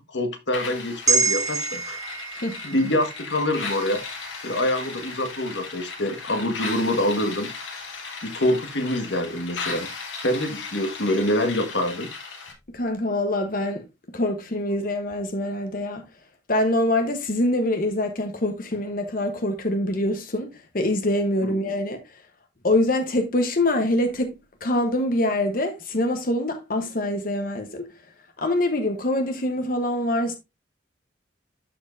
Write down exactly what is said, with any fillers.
koltuklardan geçmez yatak da. Bir yastık alırdım oraya. Böyle ayağımı da uzata uzata işte abur cuburumu da alırdım. Bir korku filmi izlerdim mesela. Sen ne düşünüyorsun, böyle neler yapardın? Kanka vallahi ben korku filmi izleyemezdim herhalde ya. Ben normalde sizinle bile izlerken korku filminin ne kadar korkuyorum biliyorsun. Ve izleyemiyorum yani. O yüzden tek başıma, hele tek kaldığım bir yerde sinema salonunda asla izleyemezdim. Ama ne bileyim, komedi filmi falan var.